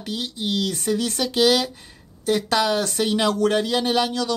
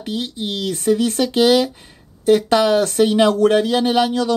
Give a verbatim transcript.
y se dice que esta se inauguraría en el año dos